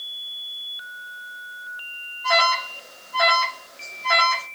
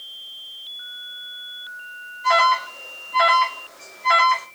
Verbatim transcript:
(no speech)